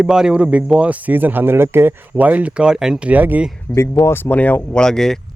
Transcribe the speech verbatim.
ಈ ಬಾರಿ ಇವರು ಬಿಗ್ ಬಾಸ್ ಸೀಸನ್ ಹನ್ನೆರಡಕ್ಕೆ ವೈಲ್ಡ್ ಕಾರ್ಡ್ ಎಂಟ್ರಿಯಾಗಿ ಬಿಗ್ ಬಾಸ್ ಮನೆಯ ಒಳಗೆ